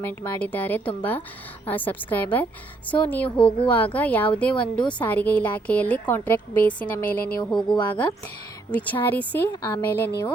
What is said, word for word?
Comment ಮಾಡಿದ್ದಾರೆ ತುಂಬ subscriber. So ನೀವು ಹೋಗುವಾಗ ಯಾವುದೇ ಒಂದು ಸಾರಿಗೆ ಇಲಾಖೆಯಲ್ಲಿ ಕಾಂಟ್ರಾಕ್ಟ್ ಬೇಸಿನ ಮೇಲೆ ನೀವು ಹೋಗುವಾಗ ವಿಚಾರಿಸಿ ಆಮೇಲೆ ನೀವು